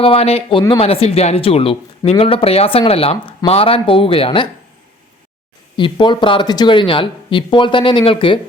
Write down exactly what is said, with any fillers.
ഭഗവാനെ ഒന്ന് മനസ്സിൽ ധ്യാനിച്ചുകൊള്ളൂ. നിങ്ങളുടെ പ്രയാസങ്ങളെല്ലാം മാറാൻ പോവുകയാണ്. ഇപ്പോൾ പ്രാർത്ഥിച്ചു കഴിഞ്ഞാൽ ഇപ്പോൾ തന്നെ നിങ്ങൾക്ക്